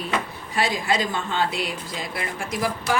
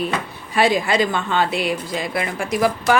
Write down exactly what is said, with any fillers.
हर हर महादेव। जय गणपति बप्पा।